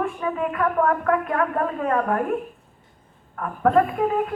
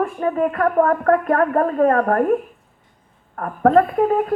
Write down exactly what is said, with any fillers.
उसने देखा तो आपका क्या गल गया भाई? आप पलट के देखिए।